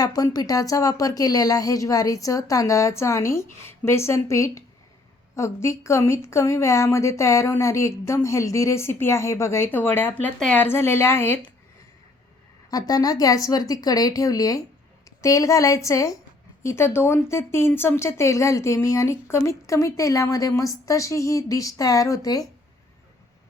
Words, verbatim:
आपण पिठाचा वापर केलेला आहे ज्वारीचं, तांदळाचं आणि बेसन पीठ. अगदी कमीत कमी वेळामध्ये तयार होणारी एकदम हेल्दी रेसिपी आहे बघा. इथं वड्या आपल्या तयार झालेल्या आहेत. आता ना गॅसवरती कढई ठेवली आहे. तेल घालायचं आहे. इथं दोन ते तीन चमचे तेल घालते मी आणि कमीत कमी तेलामध्ये मस्त अशी ही डिश तयार होते.